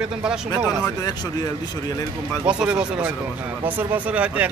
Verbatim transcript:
বেতন বাড়ার সম্ভাবনা আছে, বেতন হয়তো একশো রিয়াল দুইশো রিয়াল এরকম বছরে বছরে হয়তো বছর বছরে হয়তো